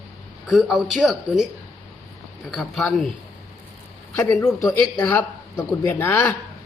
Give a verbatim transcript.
คือเอาเชือกตัวนี้นะครับพันให้เป็นรูปตัว X นะครับตะกุดเบียดนะ